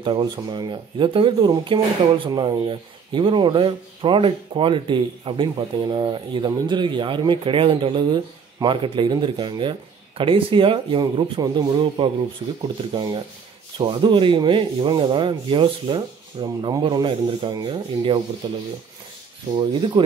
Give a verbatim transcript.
தகவல் சொன்னாங்க. இதை தவிர்த்து ஒரு முக்கியமான தகவல் சொன்னாங்க, இவரோட ப்ராடக்ட் குவாலிட்டி அப்படின்னு பார்த்தீங்கன்னா இதை மிஞ்சுறதுக்கு யாருமே கிடையாதுன்ற அளவு மார்க்கெட்டில் இருந்திருக்காங்க. கடைசியாக இவங்க குரூப்ஸ் வந்து முருகப்பா குரூப்ஸுக்கு கொடுத்துருக்காங்க. ஸோ அது வரையுமே இவங்க தான் கியர்ஸில் நம்பர் ஒன்னாக இருந்திருக்காங்க இந்தியாவை பொறுத்தளவு. ஸோ இதுக்கு